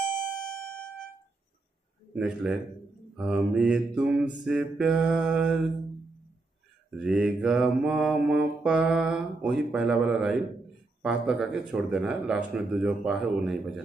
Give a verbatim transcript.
Next line, हमें तुमसे प्यार, रे गा मा मा पा, वही पहला वाला लाइन पा तक आके छोड़ देना है, लास्ट में दो जो पा है वो नहीं बजाना।